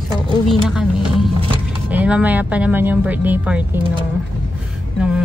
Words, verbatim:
So, uwi na kami. And mamaya pa naman yung birthday party nung, nung